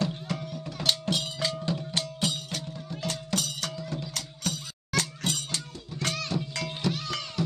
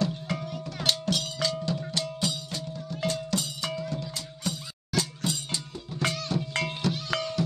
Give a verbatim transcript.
(no speech)